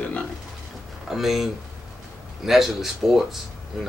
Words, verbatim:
tonight? I mean, naturally sports. You know,